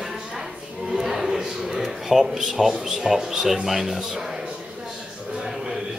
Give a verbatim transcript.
Hops, hops, hops, A minus.